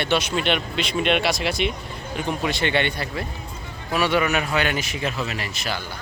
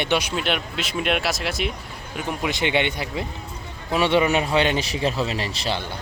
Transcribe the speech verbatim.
দশ মিটার বিশ মিটারের কাছাকাছি এরকম পুলিশের গাড়ি থাকবে, কোনো ধরনের হয়রানির শিকার হবে না ইনশাআল্লাহ।